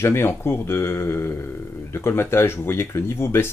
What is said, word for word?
Jamais en cours de, de colmatage, vous voyez que le niveau baisse